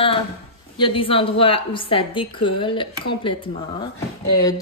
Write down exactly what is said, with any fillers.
Il y a des endroits où ça décolle complètement. Euh,